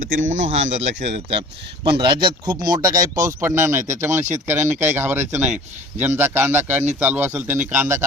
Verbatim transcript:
म्हणून हा अंदाज लक्षात येतो. पण राज्यात खूप मोठा काही पाऊस पडणार नाही, त्याच्यामुळे शेतकऱ्यांनी काही घाबरायचं नाही. ज्यांचा कांदा काढणी चालू असेल त्यांनी कांदा